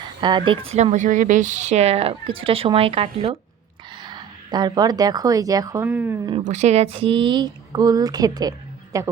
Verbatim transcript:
দেখছিলাম বসে বসে, বেশ কিছুটা সময় কাটলো। তারপর দেখো এই যে এখন বসে গেছি কুল খেতে। দেখো